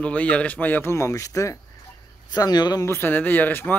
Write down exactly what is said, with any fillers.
dolayı yarışma yapılmamıştı. Sanıyorum bu sene de yarışma